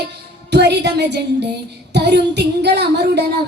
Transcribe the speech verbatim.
ത്വരിതമെജണ്ട് തരും തിങ്കളമറുടന